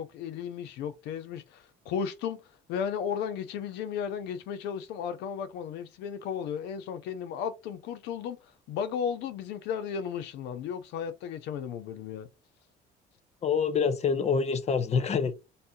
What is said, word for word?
yok eliymiş, yok tezmiş. Koştum ve hani oradan geçebileceğim yerden geçmeye çalıştım. Arkama bakmadım. Hepsi beni kovalıyor. En son kendimi attım, kurtuldum. Bug oldu. Bizimkiler de yanıma ışınlandı. Yoksa hayatta geçemedim o bölümü ya. O biraz senin oynayış tarzına kaynaklı.